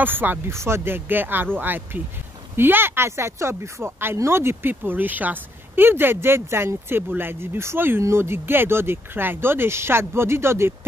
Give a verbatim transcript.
far before they get R O I P. Yeah, as I told before, I know the people reach us. If they did dining table like this, before you know, the girl don't they cry, don't they shout, body don't they